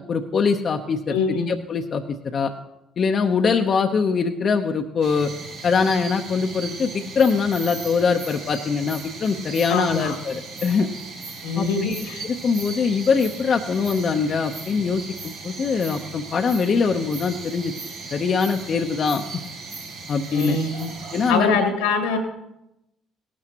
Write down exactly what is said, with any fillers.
ஒரு police officer, பெரிய ம். போலீஸ் ஆஃபீசரா, இல்லைன்னா உடல் வாகு இருக்கிற ஒரு பொ கதாநாயகனா கொண்டு போறதுக்கு விக்ரம் தான் நல்லா தோதா இருப்பாரு பார்த்தீங்கன்னா, விக்ரம் சரியான ஆளா ஆமா. இருப்பாரு. அப்படி இருக்கும்போது, இவரு எப்புட்றா கொண்டு வந்தானுங்க அப்படின்னு யோசிக்கும்போது, அப்புறம் படம் வெளியில வரும்போது தான் தெரிஞ்சுச்சு. சரியான தேர்வு தான் அப்படின்னு. ம். ஏன்னா அவர் அதுக்கான